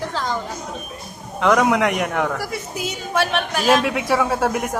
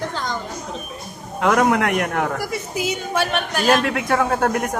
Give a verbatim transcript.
Sa aura. Aura mo na yan, aura. So fifteen, one month na lang. Iyan, pipicturean kita, bilis.